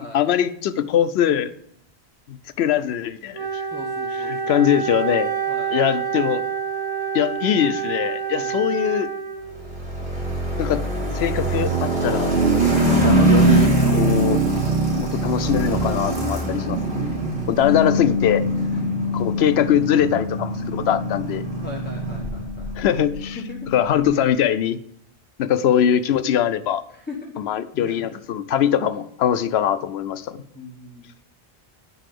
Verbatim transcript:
あまりちょっとコース作らずみたいな感じですよね。いやでもいやいいですね。いやそういうなんか生活あったらよりこうもっと楽しめるのかなとかあったりします。こうだらだらすぎてこう計画ずれたりとかもすることあったんで、だからハルトさんみたいになんかそういう気持ちがあれば、まあ、よりなんかその旅とかも楽しいかなと思いました。